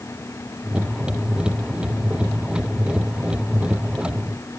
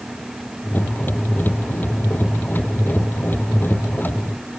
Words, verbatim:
(no speech)